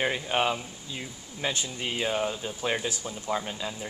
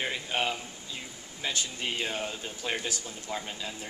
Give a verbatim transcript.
Um, you mentioned the uh, the player discipline department and their